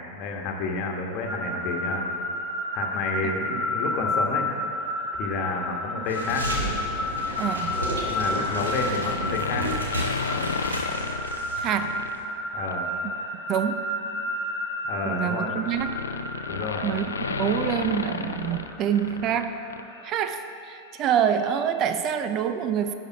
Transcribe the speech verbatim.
Đây là hạt gì nhá, đối với hạt này hạt gì nhá. Hạt này lúc còn sống này thì là nó có một tên khác, ừ. mà lúc nấu lên thì nó có một tên khác. Hạt ờ. sống ờ, là một tên khác, đúng rồi. Mà lúc nấu lên là một tên khác. Trời ơi, tại sao lại đố một người